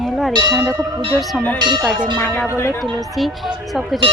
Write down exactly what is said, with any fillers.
এলো আর এখানে দেখো পুজোর সামগ্রী পাওয়া যায়, মালা বলো তুলসী সব কিছু।